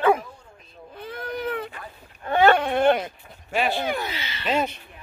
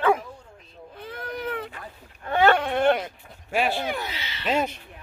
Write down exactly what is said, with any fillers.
Веш, веш.